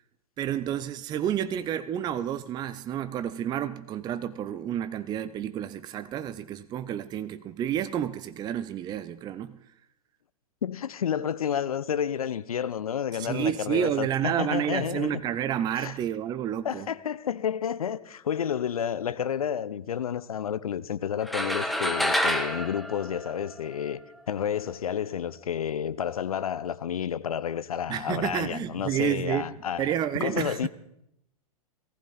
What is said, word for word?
Pero entonces, según yo, tiene que haber una o dos más, no me acuerdo. Firmaron contrato por una cantidad de películas exactas, así que supongo que las tienen que cumplir. Y es como que se quedaron sin ideas, yo creo, ¿no? La próxima va a ser ir al infierno, ¿no? De ganar Sí, una sí, carrera o de la nada van a ir a hacer una espacial. carrera a Marte o algo loco. Oye, lo de la, la carrera al infierno no estaba malo que les empezara a poner este, en grupos, ya sabes, eh, en redes sociales en los que para salvar a la familia o para regresar a, a Brian, o no Sí, sé, a, sí, a estaría cosas bueno. así.